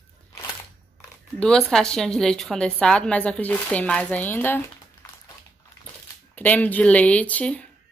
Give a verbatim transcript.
Duas caixinhas de leite condensado, mas eu acredito que tem mais ainda. Creme de leite.